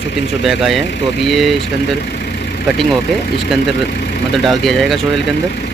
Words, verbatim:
तीन सौ बैग आए हैं, तो अभी ये इसके अंदर कटिंग होके इसके अंदर मतलब डाल दिया जाएगा सॉइल के अंदर।